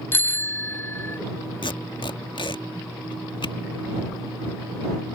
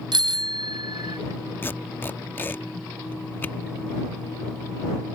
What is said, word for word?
(no speech)